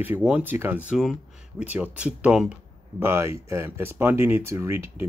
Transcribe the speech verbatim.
If you want, you can zoom with your two thumb by um, expanding it to read the